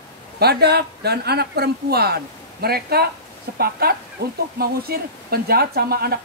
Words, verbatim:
Badak dan anak perempuan. Mereka sepakat untuk mengusir penjahat sama anak